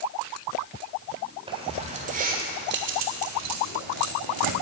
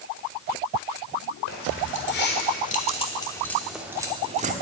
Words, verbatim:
(no speech)